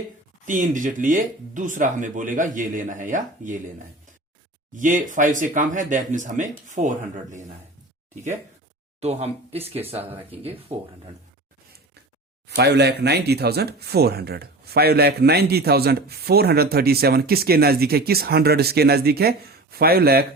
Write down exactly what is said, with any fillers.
तीन डिजिट लिए, दूसरा हमें बोलेगा ये लेना है या ये लेना है। ये फाइव से कम है, दैट मीन्स हमें फोर हंड्रेड लेना है। ठीक है, तो हम इसके साथ रखेंगे four hundred. Five lakh ninety thousand four hundred five lakh ninety thousand four hundred thirty seven किसके नजदीक है, किस हंड्रेड के नजदीक है? फाइव लाख